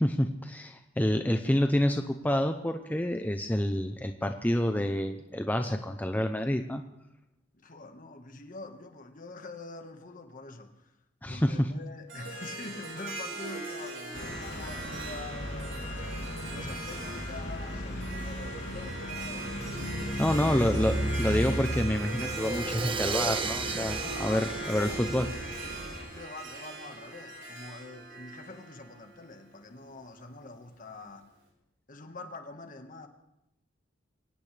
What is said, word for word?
El, el fin lo tienes ocupado porque es el, el partido de el Barça contra el Real Madrid, ¿no? Fua, no, pues si yo, yo, pues yo dejé de ver el fútbol por eso. Porque en vez, sí, en vez de partidos ya, madre mía, cosas técnicas, el dinero de todo, No, no, lo, lo, lo digo porque me imagino que va mucha gente al bar, ¿no? O sea, a ver, a ver el fútbol. que va, que va, no al revés. Como eh, mi jefe no quiso poner tele, para que no, o sea, no le gusta. Es un bar para comer y demás.